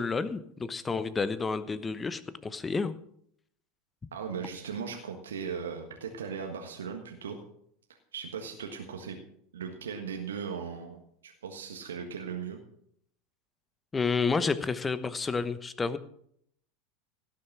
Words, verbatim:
LOL. Donc si t'as envie d'aller dans un des deux lieux, je peux te conseiller, hein. Ah ouais, bah justement, je comptais euh, peut-être aller à Barcelone plutôt. Je sais pas si toi tu me conseilles lequel des deux en... Tu penses que ce serait lequel le mieux? Hum, moi, j'ai préféré Barcelone, je t'avoue.